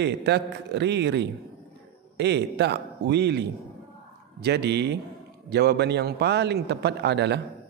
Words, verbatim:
E takriri, E takwili. Jadi jawaban yang paling tepat adalah